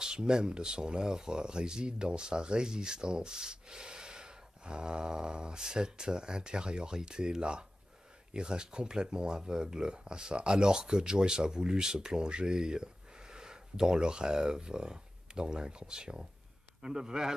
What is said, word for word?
même de son œuvre réside dans sa résistance à cette intériorité-là. Il reste complètement aveugle à ça, alors que Joyce a voulu se plonger dans le rêve, dans l'inconscient.